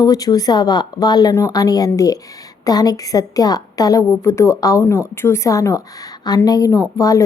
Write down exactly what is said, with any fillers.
నువ్వు చూసావా వాళ్ళను అని అంది. దానికి సత్య తల ఊపుతూ అవును చూశాను అన్నయ్యను వాళ్ళు